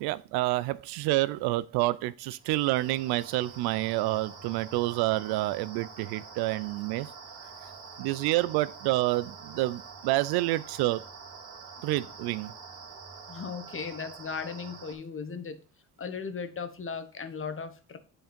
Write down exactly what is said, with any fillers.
Yeah, uh, have to share uh, thought. It's still learning myself. My uh, tomatoes are uh, a bit hit and miss this year, but uh, the basil it's uh, thriving. Okay, that's gardening for you, isn't it? A little bit of luck and lot of tr-